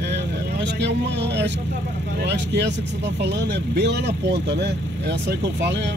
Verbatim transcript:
É, eu acho que é uma. Acho, eu acho que essa que você está falando é bem lá na ponta, né? Essa aí que eu falo é